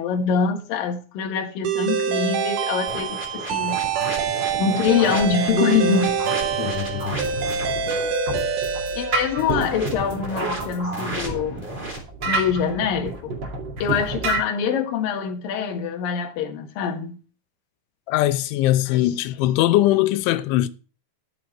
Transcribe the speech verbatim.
Ela dança, as coreografias são incríveis, ela fez, tipo assim, um trilhão de figurinos. E mesmo esse álbum tendo sido meio genérico, eu acho que a maneira como ela entrega vale a pena, sabe? Ai, sim, assim, tipo, todo mundo que foi pro